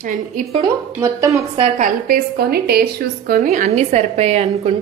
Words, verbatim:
and ఇప్పుడు మొత్తం ఒకసారి కలిపేసుకొని టేస్ట్ చూసుకొని అన్ని సరిపోయాయి అనుకుంటే